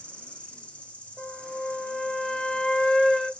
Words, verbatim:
(no speech)